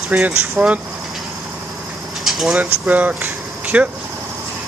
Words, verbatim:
three inch front, one inch back kit.